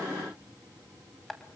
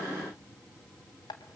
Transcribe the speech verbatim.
(no speech)